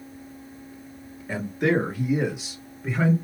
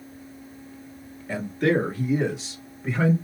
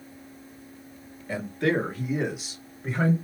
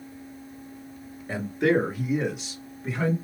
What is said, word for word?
And there he is, behind